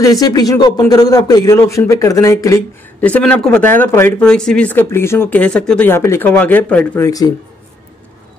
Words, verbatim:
जैसे एप्लीकेशन को ओपन करोगे तो आपको एग्री वाले ऑप्शन पे कर देना है क्लिक। जैसे मैंने आपको बताया था प्राइवेट प्रोजेक्ट भी इसका एप्लीकेशन को कह सकते हो, तो यहाँ पे लिखा हुआ आ गया प्राइवेट प्रोजेक्ट।